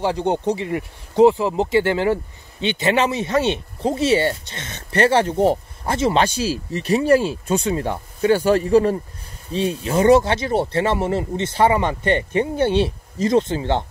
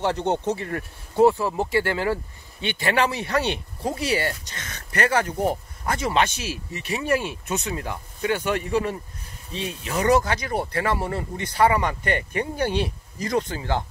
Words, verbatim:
가지고 고기를 구워서 먹게 되면은 이 대나무 향이 고기에 착 배가지고 아주 맛이 굉장히 좋습니다. 그래서 이거는 이 여러 가지로 대나무는 우리 사람한테 굉장히 이롭습니다.